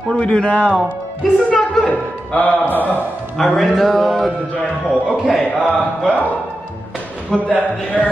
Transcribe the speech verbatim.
What do we do now? This is not good. Uh, I ran no. into the, the giant hole. Okay, uh, well, put that there.